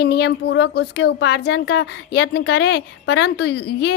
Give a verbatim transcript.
नियम पूर्वक उसके उपार्जन का यत्न करें, परंतु ये